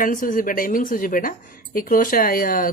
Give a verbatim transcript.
front suji బెడ hemming suji బెడ ఈ crochet